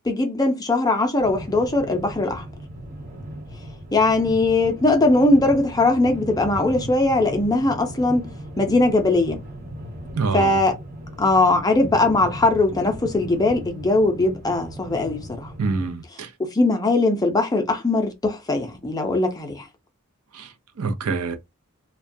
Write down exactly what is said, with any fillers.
جدا في شهر عشرة وحداشر البحر الأحمر. يعني نقدر نقول إن درجة الحرارة هناك بتبقى معقولة شوية لأنها أصلا مدينة جبلية. ف اه اه عارف بقى مع الحر وتنفس الجبال الجو بيبقى صعب قوي بصراحة. امم وفي معالم في البحر الأحمر تحفة يعني لو أقول لك عليها. اوكي.